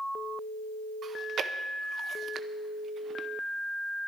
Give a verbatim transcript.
(no speech)